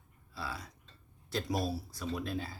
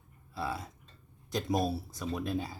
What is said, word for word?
เจ็ดโมงสมมุติเนี่ยนะฮะ